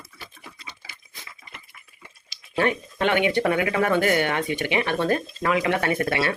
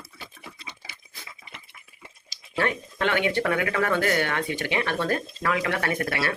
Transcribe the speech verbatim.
நல்லா வதங்கிடுச்சு. இப்போ நான் ரெண்டு டம்ளர் வந்து அரிசி வச்சிருக்கேன். அதுக்கு வந்து நாலு டம்ளர் தண்ணி சேர்த்துக்கிறேங்க.